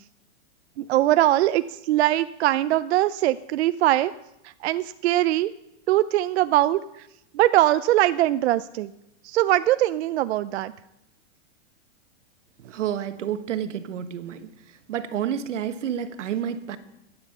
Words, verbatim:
Overall, it's like kind of the sacrifice and scary to think about, but also like the interesting. So, what you thinking about that? Oh, I totally get what you mean. But honestly, I feel like I might pass.